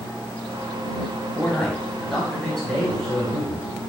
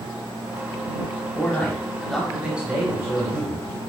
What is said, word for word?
Overnight, Doctor Nick's day will show the moon.